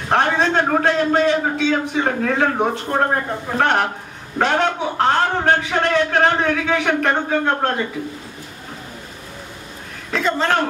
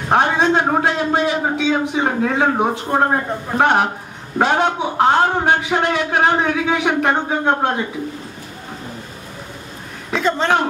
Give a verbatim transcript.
ఆ విధంగా నూట ఎనభై ఐదు టీఎంసీల నీళ్లను దోచుకోవడమే కాకుండా దాదాపు ఆరు లక్షల ఎకరాలు ఇరిగేషన్ తనుగంగా ప్రాజెక్టు. ఇక మనం